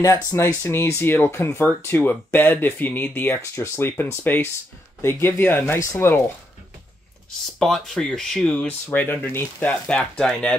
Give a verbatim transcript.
That's nice and easy. It'll convert to a bed if you need the extra sleeping space. They give you a nice little spot for your shoes right underneath that back dinette.